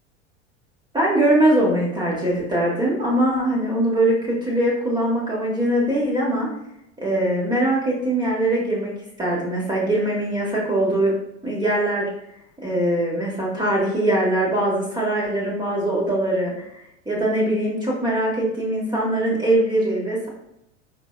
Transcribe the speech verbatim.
Ben görmez olmayı tercih ederdim ama hani onu böyle kötülüğe kullanmak amacıyla değil ama e, merak ettiğim yerlere girmek isterdim. Mesela girmemin yasak olduğu yerler, e, mesela tarihi yerler, bazı sarayları, bazı odaları ya da ne bileyim çok merak ettiğim insanların evleri vesaire.